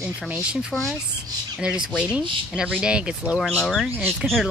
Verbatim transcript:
information for us, and they're just waiting, and every day it gets lower and lower, and it's gonna